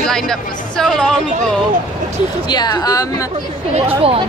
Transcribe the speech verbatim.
lined up for so long for. Yeah, um... Which one?